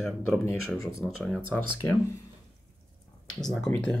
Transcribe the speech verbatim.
drobniejsze już odznaczenia carskie. Znakomity